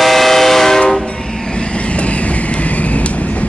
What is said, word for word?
(no speech)